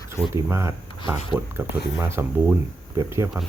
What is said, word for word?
โชติมาศปรากฏกับโชติมาศสมบูรณ์เปรียบเทียบความ